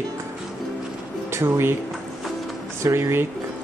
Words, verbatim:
two week, three week,